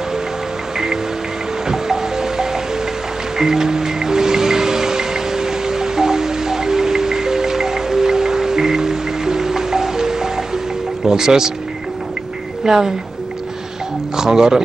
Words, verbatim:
Ոնց ես։ Լավ եմ։ Խանգարեմ